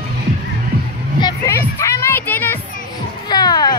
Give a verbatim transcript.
The first time I did a, the